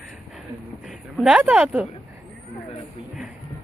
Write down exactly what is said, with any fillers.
Да, тату?